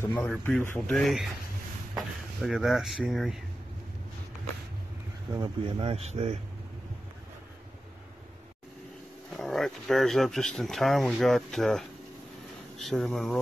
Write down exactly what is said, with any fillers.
Another beautiful day. Look at that scenery. It's gonna be a nice day. Alright, the bear's up just in time. We got uh, cinnamon roll.